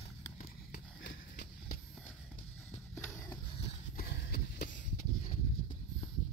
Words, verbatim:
(no speech)